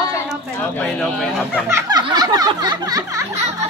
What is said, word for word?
Open, open. Open, open. Open.